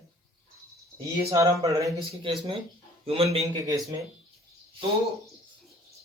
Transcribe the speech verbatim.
ये सारा हम पढ़ रहे हैं किसके केस में, ह्यूमन बीइंग के केस में। तो